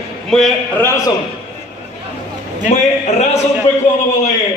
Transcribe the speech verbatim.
Ми разом, ми разом виконували